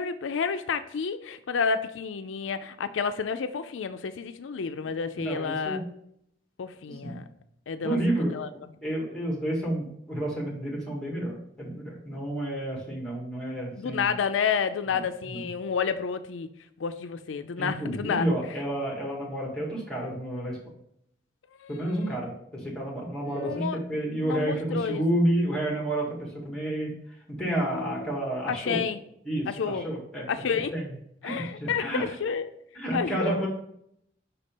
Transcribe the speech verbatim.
Harry está aqui quando ela era pequenininha. Aquela cena eu achei fofinha. Não sei se existe no livro, mas eu achei Não, ela isso, sim. fofinha. É No dela assim, quando livro, ela. ele- os dois são, o relacionamento deles são bem melhor, bem melhor. Não é assim, não, não é Do assim, nada, né? Do nada, assim, um olha pro outro e gosta de você. Do nada, do inclusive, nada. ó, ela, ela namora até outros caras no- na escola. Pelo menos um cara. Eu sei que ela namora, namora Não, bastante tempo. mo- E e o não Harry fica com mostrou isso. ciúme, o Harry namora outra pessoa também. Não tem a, aquela, a show? Achei. Isso, a show. Achou. É, Achei. tem. Achei. Achei. Aquela Achou.